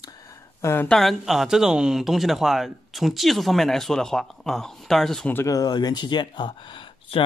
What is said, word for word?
嗯、呃，当然啊，这种东西的话，从技术方面来说的话啊，当然是从这个元器件啊。